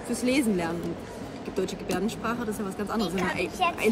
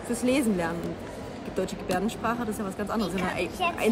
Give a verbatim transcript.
fürs Lesen lernen. Deutsche Gebärdensprache, das ist ja was ganz anderes.